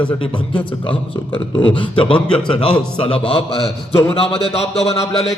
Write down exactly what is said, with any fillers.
त्यासाठी भंग्याचं काम जो करतो त्या भंग्याचं नाव सलाबाप आहे, जो उन्हामध्ये तापतो पण आपल्याला